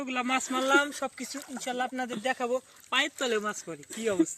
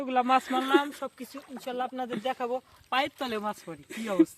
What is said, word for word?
ওগুলা মাছ মারলাম সবকিছু ইনশাআল্লাহ আপনাদের দেখাবো পায়ের তলে মাছ পড়ি কি অবস্থা